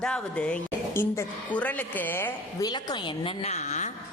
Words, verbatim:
அதாவது இந்த குறளுக்கு விளக்கம் என்னன்னா,